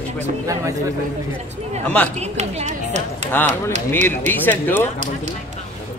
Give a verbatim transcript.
అమ్మా మీరు డీసెంట్